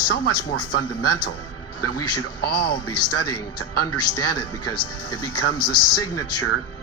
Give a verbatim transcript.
so much more fundamental that we should all be studying to understand it, because it becomes the signature